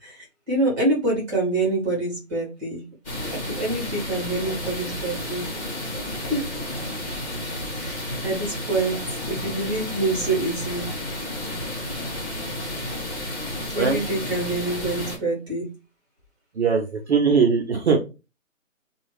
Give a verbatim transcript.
You know, anybody can be anybody's birthday. I feel any day can be anybody's birthday. At this point, if you believe me, so easy. Any Well, day can be anybody's birthday. yes, the thing is,